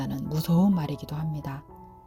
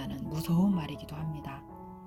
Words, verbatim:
무서운 말이기도 합니다.